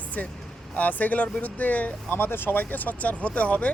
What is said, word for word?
সেগুলোর বিরুদ্ধে আমাদের সবাইকে সোচ্চার হতে হবে।